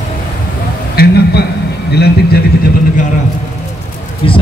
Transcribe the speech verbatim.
Enak Pak, dilantik jadi pejabat negara. Bisa